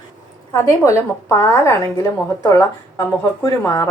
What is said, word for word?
അതേപോലെ പാലാണെങ്കിൽ മുഖത്തുള്ള മുഖക്കുരു മാറാൻ